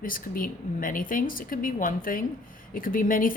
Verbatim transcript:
This could be many things. It could be one thing. It could be many